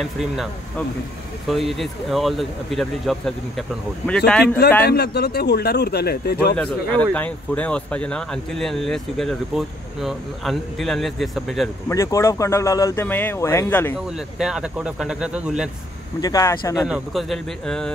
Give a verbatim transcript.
I'm free now. Okay. So it is uh, all the P W D jobs have been kept on hold. म्हणजे time time लागतलो ते holder उरतले ते jobs काय फुडें वचपाचे ना until unless you get a report uh, until unless they submit a report. म्हणजे कोड ऑफ कंडक्ट लागले ते मागीर हँग जाले ते आता कोड ऑफ कंडक्टाचो उरलेंच म्हणजे काय आशा ना because there will be uh,